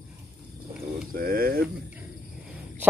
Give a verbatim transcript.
Joseph.